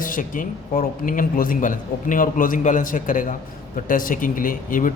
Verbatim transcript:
Checking for opening and closing balance, opening और closing balance check करेगा। तो test checking के लिए ये भी